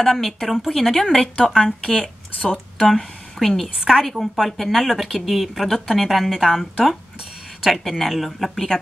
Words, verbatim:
vado a mettere un pochino di ombretto anche sotto, quindi scarico un po' il pennello perché di prodotto ne prende tanto, cioè il pennello, l'applicatore,